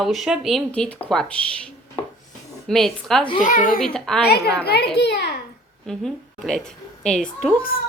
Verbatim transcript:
უშვებ იმ დიდ ქვაბში. მე წყალს ჯერჯერობით არ ვამატებ. აჰა. კლეთ. ეს დუხს